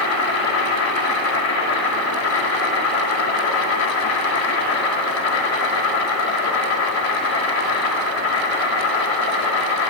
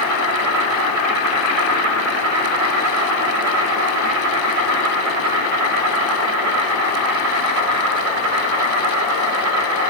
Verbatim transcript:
(no speech)